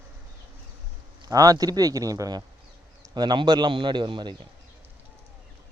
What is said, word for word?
ஆ திருப்பி வைக்கிறீங்க பாருங்கள், அந்த நம்பர்லாம் முன்னாடி வர மாதிரி இருக்கு.